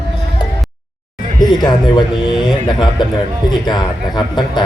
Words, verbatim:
พิธีการในวันนี้นะครับดำเนินพิธีการนะครับตั้งแต่